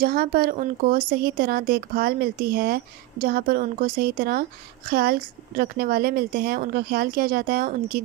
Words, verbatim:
जहाँ पर उनको सही तरह देखभाल मिलती है, जहाँ पर उनको सही तरह ख्याल रखने वाले मिलते हैं, उनका ख्याल किया जाता है, उनकी